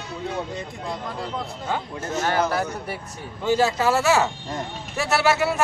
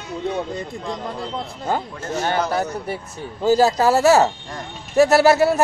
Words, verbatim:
দেখছি ওই একটা আলাদা তাহলে বার করেন।